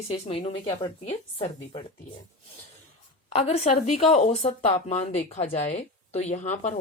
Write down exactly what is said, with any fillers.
विशेष महीनों में क्या पड़ती है, सर्दी पड़ती है। अगर सर्दी का औसत तापमान देखा जाए तो यहाँ पर